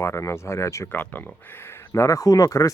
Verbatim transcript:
варена з гаряче катану. На рахунок